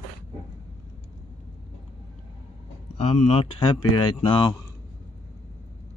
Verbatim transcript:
I'm not happy right now.